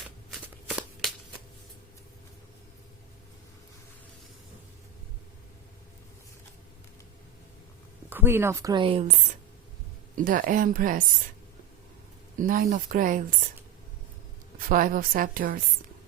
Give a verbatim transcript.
Queen of Grails, the Empress, Nine of Grails, Five of Scepters,